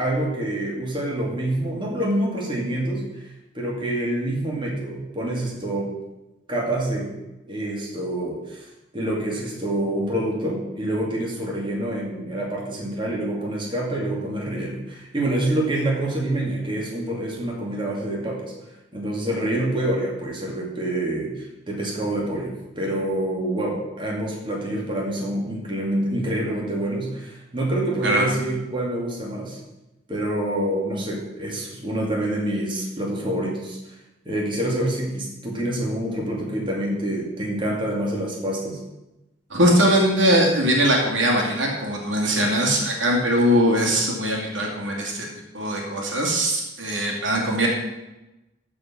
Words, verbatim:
algo que usa lo mismo, no los mismos procedimientos, pero que el mismo método. Pones esto, capas de esto, de lo que es esto, un producto, y luego tienes tu relleno en, en la parte central, y luego pones capa, y luego pones relleno. Y bueno, eso es lo que es la cosa limeña, que es, un, pro- es una comida a base de papas. Entonces el relleno puede variar, puede ser de, de, de pescado o de pollo, pero wow, ambos platillos para mí son increíblemente, increíblemente buenos. No creo que podría Pero decir cuál me gusta más, pero no sé, es uno también de mis platos favoritos. Eh, quisiera saber si tú tienes algún otro plato que también te, te encanta, además de las pastas. justamente viene la comida marina, como tú mencionas. Acá en Perú es muy habitual comer este tipo de cosas. Eh, nada, comida